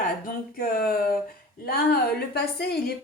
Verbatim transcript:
Voilà, donc euh, là, le passé, il est